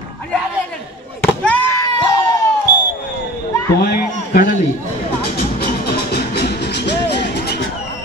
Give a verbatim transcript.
Point Kadali.